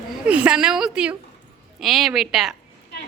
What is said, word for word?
તને હું થયું એ બેટા